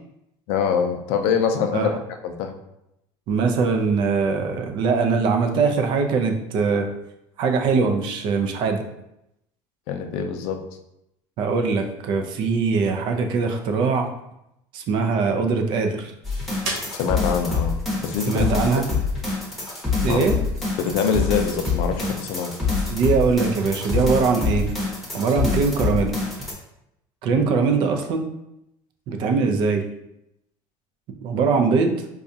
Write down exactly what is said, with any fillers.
اه، طب ايه مثلا اخر آه، حاجة عملتها؟ مثلا آه، لا انا اللي عملتها اخر حاجه كانت آه، حاجه حلوه مش مش حادق. كانت ايه بالظبط؟ هقول لك آه، في حاجه كده اختراع اسمها قدره قادر. سمعت عنها اه، بس دي سمعت بتتعمل عنها؟ ازاي؟ ايه؟ اه، بتتعمل ازاي بالظبط؟ معرفش تفاصيلها. دي اقول لك يا باشا، دي عباره عن ايه؟ عباره عن كريم كراميل. كريم كراميل ده اصلا بيتعمل ازاي؟ عباره عن بيض